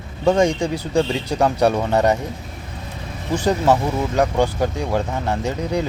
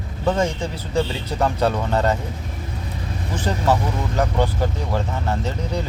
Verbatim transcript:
बघा इथं बी सुद्धा ब्रिजचं काम चालू होणार आहे. पुसद माहूर रोडला क्रॉस करते वर्धा नांदेड रेल्वे.